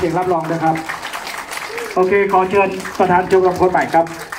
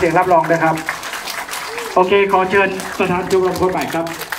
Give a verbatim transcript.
เสียงรับรองนะครับโอเคขอเชิญประธานชมรมคนใหม่ครับ